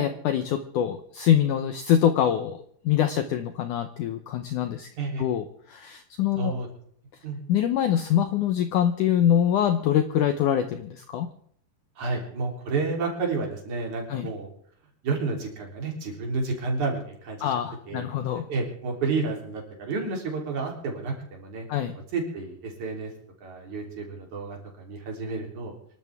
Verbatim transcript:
やっぱりちょっと睡眠の質とかを乱しちゃってるのかなっていう感じなんですけええ。ど、そのそう、うん。寝る前のスマホの時間っていうのはどれくらい取られてるんですか？はい、もうこればっかりはですね、なんかはい。もう、夜の時間がね、自分の時間だみたいに感じちゃってああ、なるて、ほど。ええ、もうフリーランスになってから夜の仕事があってもなくてもね、はい。こうついつい エスエヌエス とか YouTube の動画とか見始めると